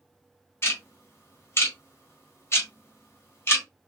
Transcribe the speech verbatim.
(no speech)